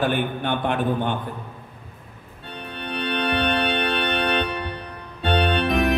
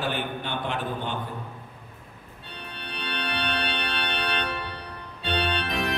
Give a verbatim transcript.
நாம் பாடுவோமாக.